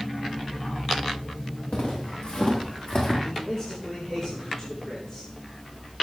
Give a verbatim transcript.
He instantly hastened to the prince.